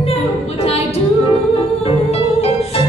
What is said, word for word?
know what I do.